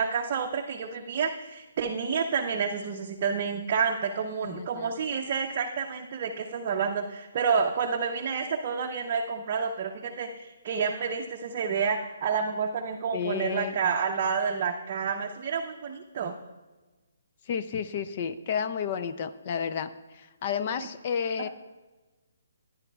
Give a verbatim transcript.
la casa otra que yo vivía tenía también esas lucecitas, me encanta, como, como Ujú. sí, sé exactamente de qué estás hablando, pero cuando me vine a esta todavía no he comprado, pero fíjate que ya me diste esa idea, a lo mejor también como ponerla Sí, acá al lado de la cama, estuviera muy bonito. sí, sí, sí, sí, queda muy bonito, la verdad. Además, eh,